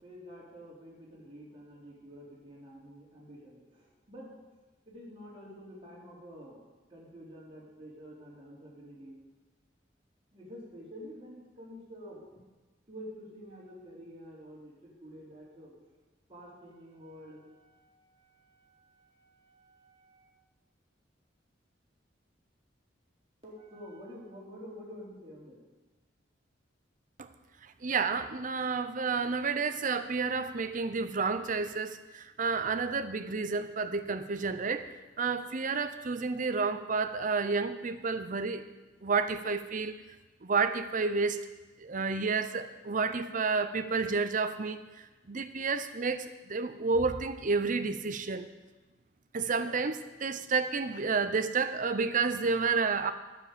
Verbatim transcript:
where that uh, built with a dreams and a curiosity and ambi- ambition. But it is not also the time of uh, confusion, that pressures and uncertainty. It's especially when it comes uh, towards choosing as a career or it's a today that's a fast changing world. So, what do you what, what, do- what do you want to say on this? Yeah, now, uh, nowadays uh, fear of making the wrong choices, uh, another big reason for the confusion, right? Uh, fear of choosing the wrong path. Uh, young people worry: what if I fail? What if I waste uh, years? What if uh, people judge of me? The fears makes them overthink every decision. Sometimes they stuck in uh, they stuck uh, because they were uh,